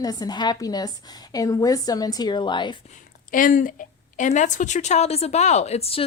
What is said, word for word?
and happiness and wisdom into your life. And and that's what your child is about. It's just